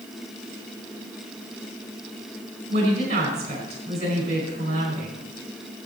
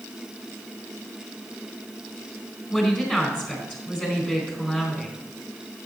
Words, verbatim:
What he did not expect was any big calamity.